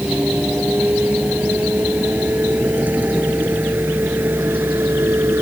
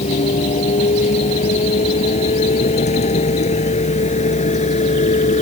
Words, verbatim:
(no speech)